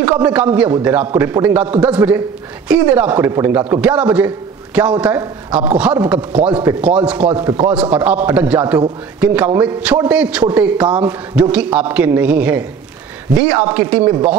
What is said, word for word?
को आपने काम किया, वो दे रहा आपको रिपोर्टिंग रात को दस बजे, ई दे रहा आपको रिपोर्टिंग रात को ग्यारह बजे। क्या होता है, आपको हर वक्त कॉल्स पे कॉल्स कॉल्स पे कॉल्स, और आप अटक जाते हो किन कामों में, छोटे छोटे काम जो कि आपके नहीं हैं। डी आपकी टीम में बहुत